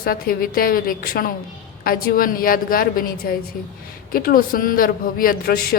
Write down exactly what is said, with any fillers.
સાથે વિતાવેલી ક્ષણો આજીવન યાદગાર બની જાય છે. કેટલું સુંદર ભવ્ય દ્રશ્ય